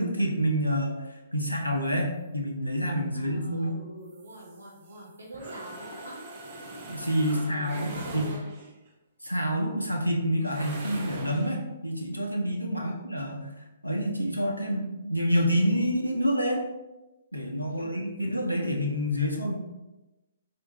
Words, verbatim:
thịt mình ờ, mình xào rồi ấy thì mình lấy ra mình nướng cho À, ừ, vui. ừ, đúng rồi, đúng rồi, đúng rồi. Cái bước xào đấy nữa. Chị xào thịt, xào lúc xào thịt với cả thịt kiểu nấm ấy thì chị cho thêm tí nước mắm là ấy, thì chị cho thêm nhiều nhiều tí nước lên để nó có cái, cái nước đấy để mình dưới xong.